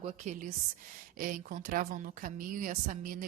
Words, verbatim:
que eles é, encontravam no caminho, e essa mina